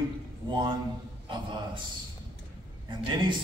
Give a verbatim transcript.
one of us. And then he